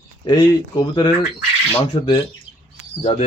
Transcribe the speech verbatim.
এই কবুতরের মাংসতে যাদের